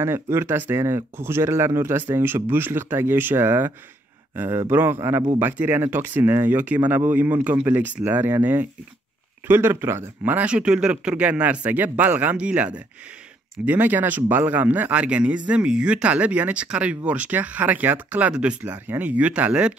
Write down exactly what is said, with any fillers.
Ya'ni o'rtasida, ya'ni hujayralarning o'rtasidagi o'sha bo'shliqdagi o'sha biroq ana bu bakteriyaning toksini yoki mana bu immun komplekslar, ya'ni to'ldirib turadi. Mana shu to'ldirib turgan narsaga balg'am deyiladi. Demak, ana shu balg'amni organizm yo'talib, ya'ni chiqarib yuborishga harakat qiladi do'stlar. Ya'ni yo'talib